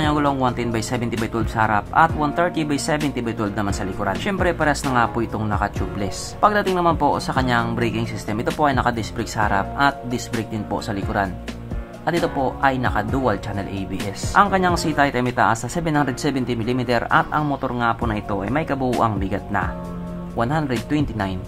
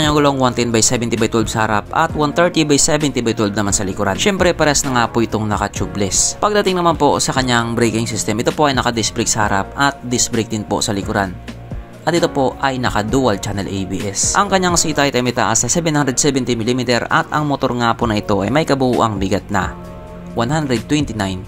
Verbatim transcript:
Yung gulong one ten by seventy by twelve sa harap at one thirty by seventy by twelve naman sa likuran. Syempre parehas na nga po itong naka-tubeless. Pagdating naman po sa kanyang braking system, ito po ay naka-disc brake sa harap at disc brake din po sa likuran. At ito po ay naka-dual channel A B S. Ang kanyang seat height ay may taas na seven hundred seventy millimeters at ang motor nga po na ito ay may kabuuang bigat na one hundred twenty-nine